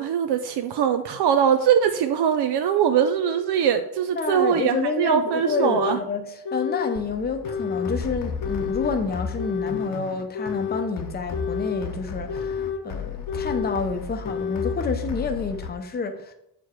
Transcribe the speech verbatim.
所有的情况套到这个情况里面，那我们是不是也就是最后也那你身还是要边就不分手啊？会有说呃，那你有没有可能就是，嗯，如果你要是你男朋友他能帮你在国内就是，呃，看到有一份好的工作，或者是你也可以尝试